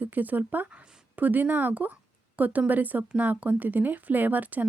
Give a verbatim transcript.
ಇದಕ್ಕೆ ಸ್ವಲ್ಪ ಪುದೀನ ಹಾಗೂ ಕೊತ್ತಂಬರಿ ಸೊಪ್ಪನ್ನ ಹಾಕ್ಕೊತಿದ್ದೀನಿ ಫ್ಲೇವರ್ ಚೆನ್ನಾಗಿ